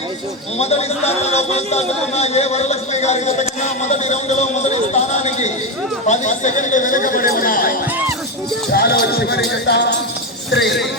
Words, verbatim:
మొదటి స్థానంలో కొనసాగుతున్న ఏ వరలక్ష్మి గారి జత కన్నా మొదటి రౌండ్ లో మొదటి స్థానానికి పది సెకండ్లు వెనుకబడి ఉన్నాయి. చివరి జత శ్రీ